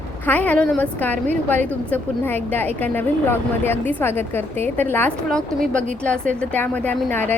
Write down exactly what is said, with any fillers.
Hi hello नमस्कार, मी रुपाली तुमचं पुन्हा एकदा एका नवीन व्लॉगमध्ये अगदी स्वागत करते. तर लास्ट व्लॉग तुम्ही बघितला असेल तर त्यामध्ये आम्ही नारळ